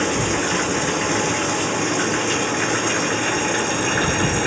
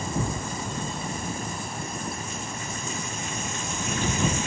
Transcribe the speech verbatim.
(no speech)